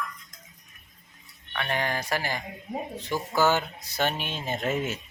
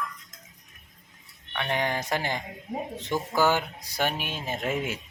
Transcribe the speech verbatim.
અને છે ને શુક્ર શનિ ને રવિ